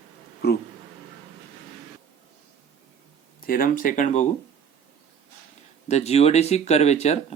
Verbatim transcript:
Proof. Theorem second बघू. The जिओडेसिक curvature